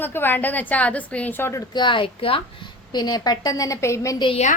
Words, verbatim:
നിങ്ങൾക്ക് വേണ്ടതെന്ന് വെച്ചാൽ അത് സ്ക്രീൻഷോട്ട് എടുക്കുക, അയക്കുക. പിന്നെ പെട്ടെന്ന് തന്നെ പേയ്മെൻറ്റ് ചെയ്യുക.